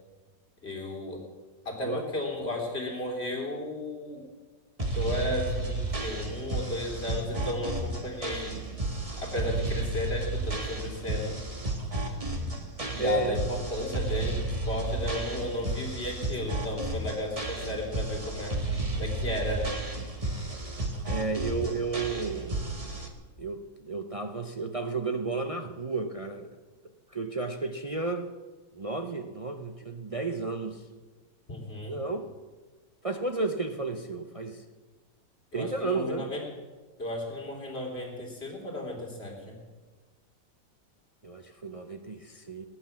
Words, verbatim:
Eu. Até porque eu não- acho que ele morreu. Eu era tipo o quê? Um ou dois anos, então não acompanhei. Apesar de crescer, né, escutando sobre cena. Da, da É, importância dele no esporte, né? Eu não, eu não vivi aquilo, então foi legal essa série pra ver como é, como é que era, né? é, eu, eu, eu, eu tava, assim, eu tava jogando bola na rua, cara. Porque eu tinha- acho que eu tinha nove, nove, eu tinha dez anos. Uhum. Não. Faz quantos anos que ele faleceu? Faz Eu acho trinta que ele anos, morreu em né? noventa. Eu acho que ele morreu em noventa e seis ou foi noventa e sete? Eu acho que foi noventa e seis.